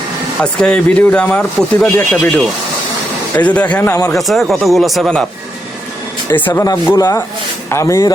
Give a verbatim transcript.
আজকে এই ভিডিওটা আমার প্রতিবাদী একটা ভিডিও। এই যে দেখেন আমার কাছে কতগুলো সেভেন আপ, এই সেভেন আপগুলা আমি